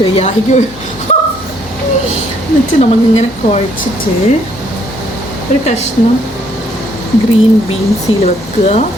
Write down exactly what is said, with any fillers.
ശരിയാക്കി എന്നിട്ട് നമ്മളിങ്ങനെ കുഴച്ചിട്ട് ഒരു കഷ്ണം ഗ്രീൻ ബീൻസിൽ വെക്കുക.